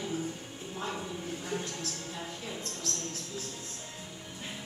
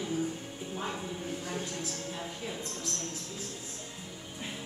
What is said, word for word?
It might be the advantages we have here that's going to save us species.